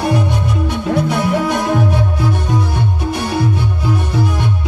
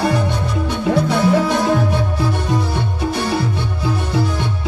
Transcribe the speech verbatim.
(no speech)